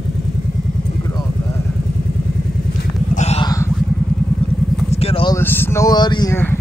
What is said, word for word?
Look at all that. Ah, let's get all this snow out of here.